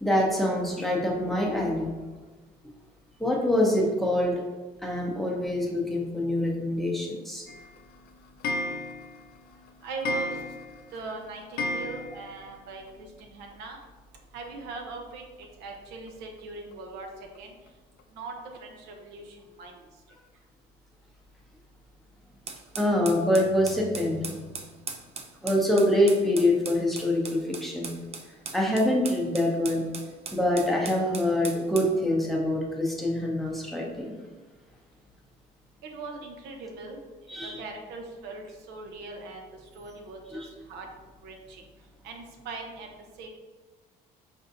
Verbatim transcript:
That sounds right up my alley. What was it called? I'm always looking for new recommendations. I was The Nightingale uh, by Christine Hanna. Have you heard of it? It's actually set during World War two, not the French Revolution, my mistake. Ah, World War Second. Also a great period for historical fiction. I haven't read that one, but I have heard good things about Christine Hanna's writing. It was incredible. The characters felt so real, and the story was just heart wrenching and inspiring at the same